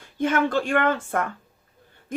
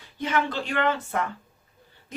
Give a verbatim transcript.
You haven't got your answer.